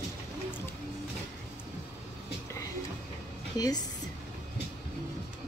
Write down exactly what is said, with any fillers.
Peace.